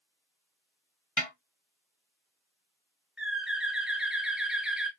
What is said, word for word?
(no speech)